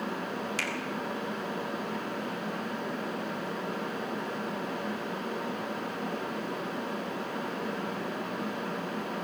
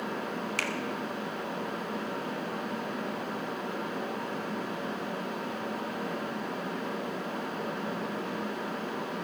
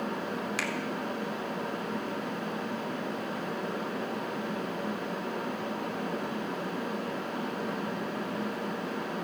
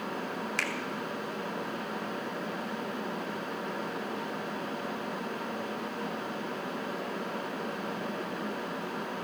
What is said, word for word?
(no speech)